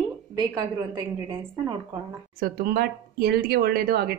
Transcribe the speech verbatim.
ಬೇಕಾಗಿರುವಂಥ ಇಂಗ್ರೀಡಿಯೆಂಟ್ಸ್ನ ನೋಡ್ಕೊಳ್ಳೋಣ. ಸೊ ತುಂಬ ಹೆಲ್ತ್ಗೆ ಒಳ್ಳೆಯದು, ಹಾಗೆ